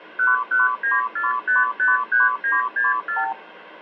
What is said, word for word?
(no speech)